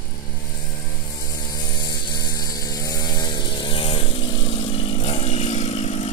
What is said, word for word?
(no speech)